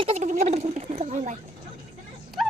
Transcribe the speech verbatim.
Bye.